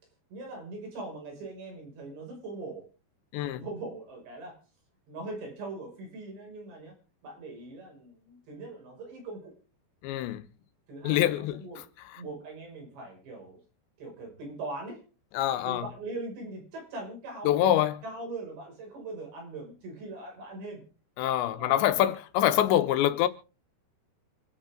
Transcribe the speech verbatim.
Nghĩa là những cái trò mà ngày xưa anh em mình thấy nó rất vô bổ. Ừ. Vô bổ ở cái là nó hơi trẻ trâu của Phi Phi nữa, nhưng mà nhá, bạn để ý là thứ nhất là nó rất ít công cụ. Ừ. Thứ hai Liên... là buộc, buộc anh em mình phải kiểu kiểu kiểu tính toán ấy. À, à. Bạn lấy linh tinh thì chắc chắn cao. Đúng rồi. Cao hơn là bạn sẽ không bao giờ ăn được, trừ khi là bạn ăn thêm. Ờ, à, mà nó phải phân nó phải phân bổ nguồn lực cơ.